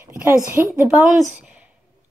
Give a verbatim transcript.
because he, the bones